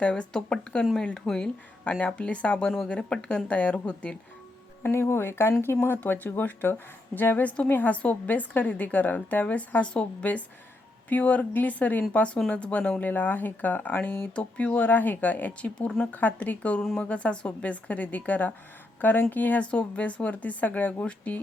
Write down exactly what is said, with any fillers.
त्यावेळेस तो पटकन मेल्ट होईल आणि आपले साबण वगैरे पटकन तयार होतील. आणि हो, एक आणखी महत्त्वाची गोष्ट, ज्यावेळेस तुम्ही हा सोप बेस खरेदी कराल त्यावेळेस हा सोप बेस प्युअर ग्लिसरीनपासूनच बनवलेला आहे का आणि तो प्युअर आहे का याची पूर्ण खात्री करून मगच हा सोप बेस खरेदी करा. कारण की ह्या सोप बेसवरती सगळ्या गोष्टी